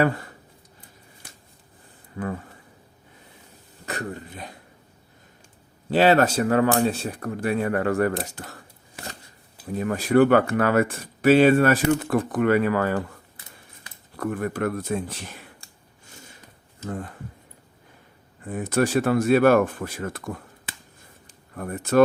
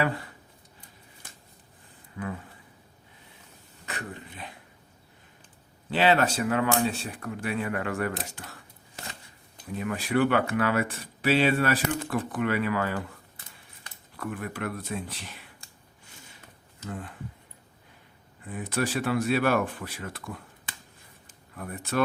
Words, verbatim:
No. Kurde. Nie da się, normalnie się, kurde, nie da rozebrać to. Bo nie ma śrubak, nawet pieniędzy na śrubków, kurwa, nie mają. Kurwy producenci. No. Coś się tam zjebało w pośrodku. Ale co?